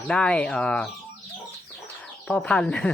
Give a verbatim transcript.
ได้เอ่อพ่อพันธุ์